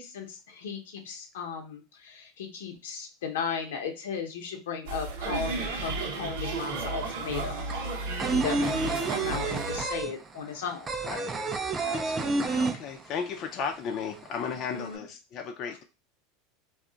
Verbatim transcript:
since he keeps um he keeps denying that it's his, you should bring up calling him come and calling his mom's ultimatum, and definitely come out and just say it on his own. Okay, thank you for talking to me. I'm gonna handle this. You have a great